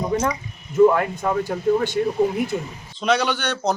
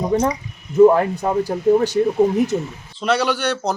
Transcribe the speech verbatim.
হবে না जो आईन हिसाब से चलते हुए সেই রকমই চলবে। শোনা গেল যে